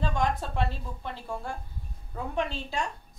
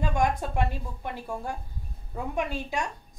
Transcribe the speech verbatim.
WhatsApp பண்ணி book பண்ணிக்கோங்க. ரொம்ப நீட்டா